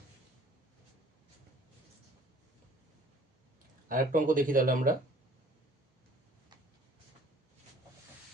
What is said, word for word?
আরেকটা অঙ্ক দেখি তাহলে আমরা।